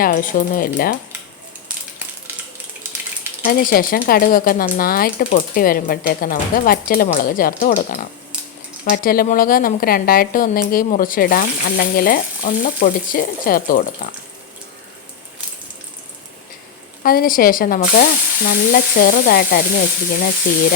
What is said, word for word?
ആവശ്യമൊന്നുമില്ല. അതിനുശേഷം കടുകൊക്കെ നന്നായിട്ട് പൊട്ടി വരുമ്പോഴത്തേക്ക് നമുക്ക് വറ്റൽമുളക് ചേർത്ത് കൊടുക്കണം. വറ്റൽമുളക് നമുക്ക് രണ്ടായിട്ട് ഒന്നെങ്കിൽ മുറിച്ചിടാം, അല്ലെങ്കിൽ ഒന്ന് പൊടിച്ച് ചേർത്ത് കൊടുക്കാം. അതിനുശേഷം നമുക്ക് നല്ല ചെറുതായിട്ട് അരിഞ്ഞു വെച്ചിരിക്കുന്ന ചീര